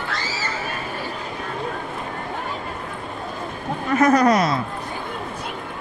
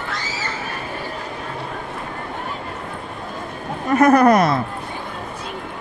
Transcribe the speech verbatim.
Oh.